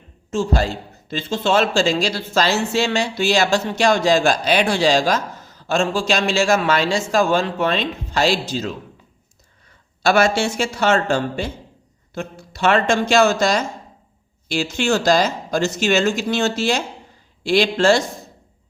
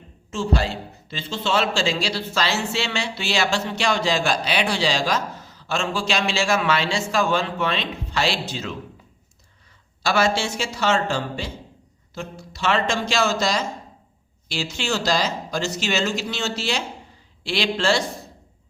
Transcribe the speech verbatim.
To five. तो इसको solve करेंगे तो साइन सेम है तो ये आपस में क्या हो जाएगा, ऐड हो जाएगा और हमको क्या मिलेगा, माइनस का वन पॉइंट फाइव जीरो। अब आते हैं इसके थर्ड टर्म पे। तो थर्ड टर्म क्या होता है, ए थ्री होता है और इसकी वैल्यू कितनी होती है, ए प्लस